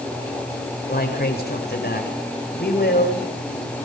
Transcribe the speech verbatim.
like crazy after that. We will